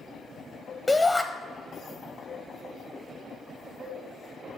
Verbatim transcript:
(no speech)